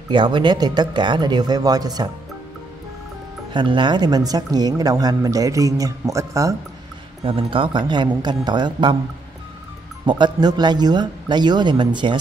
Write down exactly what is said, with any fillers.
Gạo với nếp thì tất cả là đều phải vo cho sạch. Hành lá thì mình sắc nhuyễn, cái đầu hành mình để riêng nha, một ít ớt. Rồi mình có khoảng hai muỗng canh tỏi ớt băm, một ít nước lá dứa. Lá dứa thì mình sẽ